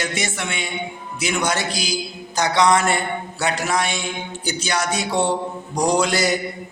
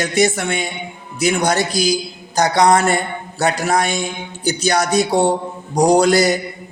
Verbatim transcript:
चलते समय दिन भर की थकान, घटनाएं इत्यादि को भूल